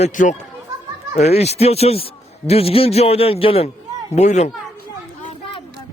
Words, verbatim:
Yok. E, istiyorsanız düzgünce oynayın, gelin. Buyurun.